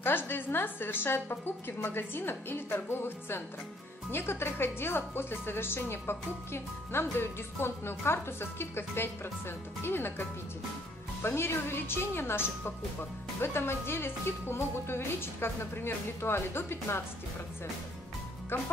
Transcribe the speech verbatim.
Каждый из нас совершает покупки в магазинах или торговых центрах. В некоторых отделах после совершения покупки нам дают дисконтную карту со скидкой в пять процентов или накопительную. По мере увеличения наших покупок в этом отделе скидку могут увеличить, как, например, в Литуале, до пятнадцати процентов.